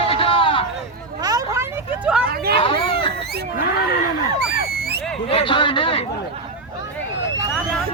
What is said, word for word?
কিছু হয়নি